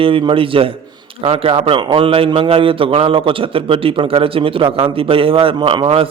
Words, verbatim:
એવી મળી જાય, કારણ કે આપણે ઓનલાઈન મંગાવીએ તો ઘણા લોકો છેતરપિંડી પણ કરે છે મિત્રો। આ કાંતિભાઈ એવા માણસ